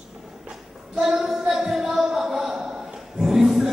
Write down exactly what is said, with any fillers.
Jangan sudah kenal maka